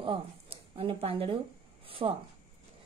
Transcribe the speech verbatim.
અ અને પાંદડું ફ.